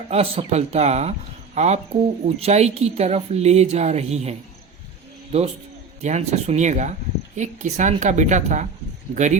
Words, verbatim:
असफलता आपको ऊंचाई की तरफ ले जा रही है। दोस्त ध्यान से सुनिएगा। एक किसान का बेटा था, गरीब